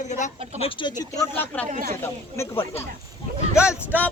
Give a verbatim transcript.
కదా నెక్స్ట్ వచ్చి throat lock practice చేద్దాం నెక్ పట్టుకోండి గర్ల్స్ స్టాప్